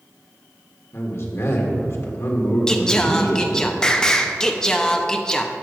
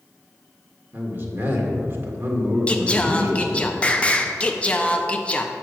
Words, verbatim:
That was mad enough to unload. Good job, good job. Good job, good job.